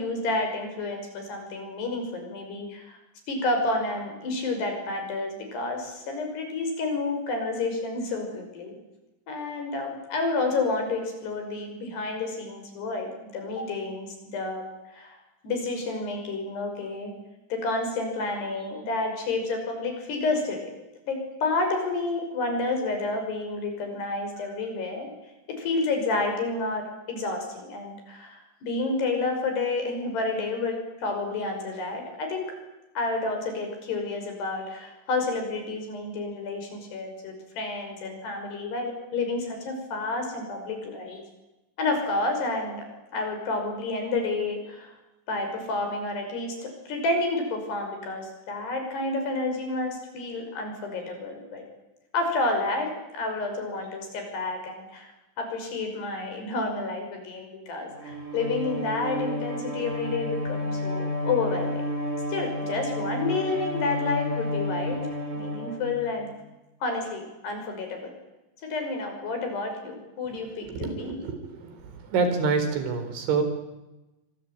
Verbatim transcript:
use that influence for something meaningful, maybe speak up on an issue that matters, because celebrities can move conversations so quickly. And um, I would also want to explore the behind the scenes world, the meetings, the decision making, okay, the constant planning that shapes a public figures today. Like, part of me wonders whether being recognized everywhere, it feels exciting or exhausting, and being Taylor for day for a day would probably answer that. I think I would also get curious about how celebrities maintain relationships with friends and family while living such a fast and public life. And of course, and I would probably end the day by performing, or at least pretending to perform, because that kind of energy must feel unforgettable. But after all that, I would also want to step back and appreciate my normal life again, because living in that intensity every day becomes so overwhelming. Still, just one day living that life would be wild, meaningful, and honestly unforgettable. So tell me now, what about you? Who do you pick to be? That's nice to know. So